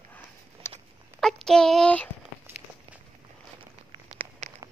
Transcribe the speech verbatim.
オッケー。